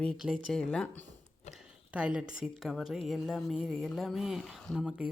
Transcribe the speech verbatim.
வீட்டிலே செய்யலாம். Toilet seat cover எல்லாமே எல்லாமே நமக்கு